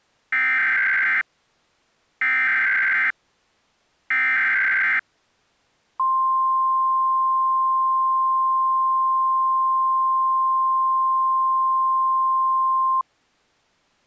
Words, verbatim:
(no speech)